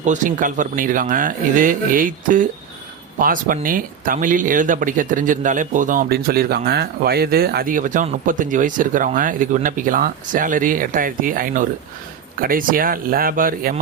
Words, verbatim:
Posting call for பண்ணியிருக்காங்க. இது eighth pass பண்ணி தமிழில் எழுத படிக்க தெரிஞ்சிருந்தாலே போதும் அப்படின்னு சொல்லியிருக்காங்க. வயது அதிகபட்சம் முப்பத்தஞ்சு வயசு இருக்கிறவங்க இதுக்கு விண்ணப்பிக்கலாம். சேலரி எட்டாயிரத்தி ஐநூறு. கடைசியாக லேபர் எம்